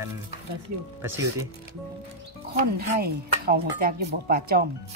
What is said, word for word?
ปลาซิวปลาซิวดิคนไทยเขาหัวจักอยู่บ่ปลาจอม